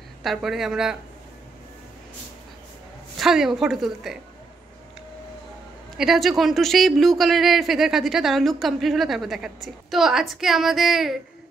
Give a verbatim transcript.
তারপরে আমরা ছাদে যাবো ফটো তুলতে। এটা হচ্ছে ঘন্টু সেই ব্লু কালারের ফেদার খাদিটা। তারা লুক কমপ্লিট হলো তারপর দেখাচ্ছি। তো আজকে আমাদের